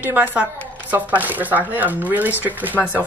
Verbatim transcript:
do my soft plastic recycling. I'm really strict with myself